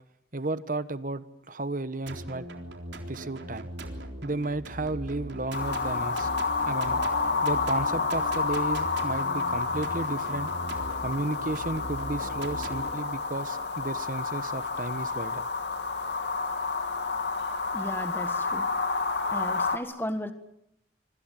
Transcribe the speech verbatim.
Ever thought about how aliens might perceive time? They might have lived longer than us. I mean, their concept of the day is, might be completely different. Communication could be slow simply because their senses of time is wider. Yeah, that's true. Uh, it's nice conversation.